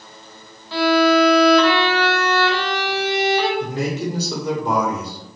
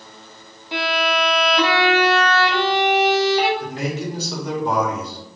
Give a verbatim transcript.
The nakedness of their bodies